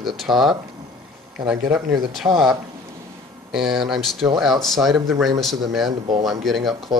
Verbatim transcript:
the top, and I get up near the top, and I'm still outside of the ramus of the mandible. I'm getting up close